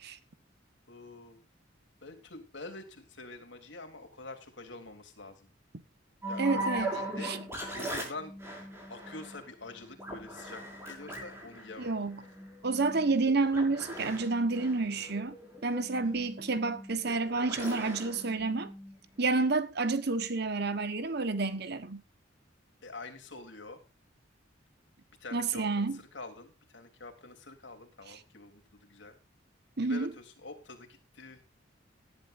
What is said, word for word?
Oo. Ben çok ben de çok severim acıyı ama o kadar çok acı olmaması lazım. Yani Evet evet. ağzından akıyorsa bir acılık böyle sıcaklık geliyorsa onu yemem. Yok. O zaten yediğini anlamıyorsun ki acıdan dilin uyuşuyor. Ben mesela bir kebap vesaire falan hiç onlar acılı söylemem. Yanında acı turşuyla beraber yerim öyle dengelerim. E aynısı oluyor. Bir tane Nasıl kebaptan yani? ısırık aldın. Bir tane kebaptan ısırık aldın. Tamam, kebabın tadı güzel. Hı Biber hı. atıyorsun. Hop, tadı gitti.